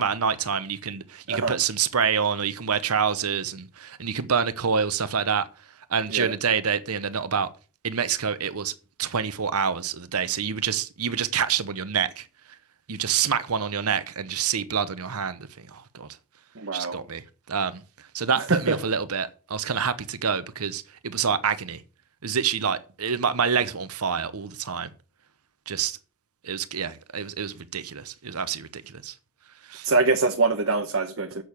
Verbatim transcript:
but at night time, and you can you can uh-huh. put some spray on, or you can wear trousers, and, and you can burn a coil, stuff like that. And during yeah. the day, they, they they're not about. In Mexico, it was twenty-four hours of the day, so you would just you would just catch them on your neck. You just smack one on your neck and just see blood on your hand and think, oh god, wow. just got me. Um, so that put me off a little bit. I was kind of happy to go because it was like agony. It was literally like it was, my, my legs were on fire all the time. Just it was yeah, it was it was ridiculous. It was absolutely ridiculous. So I guess that's one of the downsides of going to